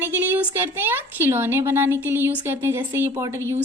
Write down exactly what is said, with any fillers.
के लिए यूज करते हैं या खिलौने बनाने के लिए यूज करते हैं, जैसे ये पॉटर यूज